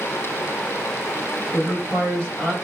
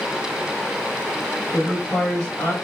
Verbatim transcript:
It requires us